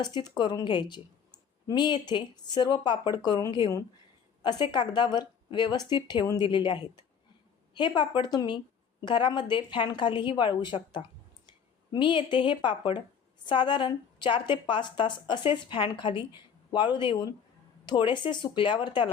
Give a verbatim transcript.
व्यवस्थित करून घ्यायचे। मी येथे सर्व पापड करून घेऊन असे कागदावर व्यवस्थित ठेवून दिलेले आहेत। हे पापड तुम्ही घरामध्ये फॅनखालीही वाळवू शकता। मी येथे हे पापड साधारण चार ते पाच तास असेच फॅनखाली वाळू देऊन थोडेसे सुकल्यावर त्याला